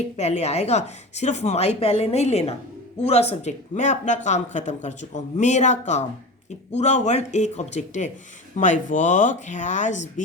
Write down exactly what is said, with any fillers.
पहले आएगा, सिर्फ माई पहले नहीं लेना, पूरा सब्जेक्ट। मैं अपना काम ख़त्म कर चुका हूँ, मेरा काम, ये पूरा वर्ड एक ऑब्जेक्ट है। My work has